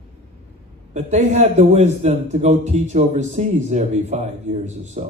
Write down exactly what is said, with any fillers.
But they had the wisdom to go teach overseas every five years or so.